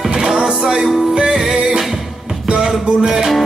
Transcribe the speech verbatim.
Masa you pay, turbulent.